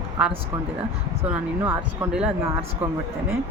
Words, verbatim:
ಆರಿಸ್ಕೊಂಡಿಲ್ಲ. So ನಾನು ಇನ್ನೂ ಆರಿಸ್ಕೊಂಡಿಲ್ಲ, ಅದನ್ನ ಆರಿಸ್ಕೊಂಡ್ಬಿಡ್ತೀನಿ.